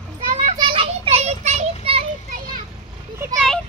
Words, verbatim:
चला चला इथं इथं इथं इथं या इथं